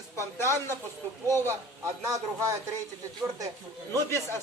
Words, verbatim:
Спонтанно, поступово, одна, другая, третья, четвертая, но без